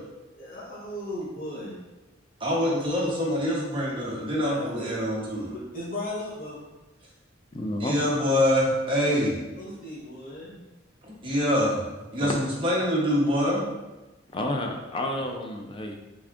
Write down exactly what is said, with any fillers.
Oh boy. I wait until somebody else bring it up, then I'm gonna add on to it. It's Brian up, though. Mm-hmm. Yeah, boy. Hey. What's it, boy? Yeah. You got some explaining to do, boy. I don't have, I don't, hey.